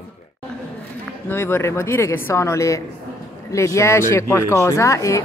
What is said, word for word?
Noi vorremmo dire che sono le, le dieci e qualcosa e